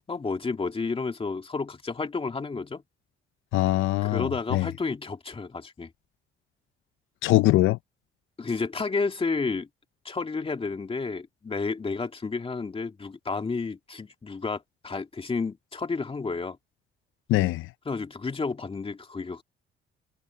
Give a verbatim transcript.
어, 뭐지, 뭐지 이러면서 서로 각자 활동을 하는 거죠. 아, 그러다가 네. 활동이 겹쳐요, 나중에. 적으로요? 그 이제 타겟을 처리를 해야 되는데 내, 내가 준비를 하는데 누, 남이 주, 누가 다 대신 처리를 한 거예요. 네. 그래가지고 누구지 하고 봤는데 거기가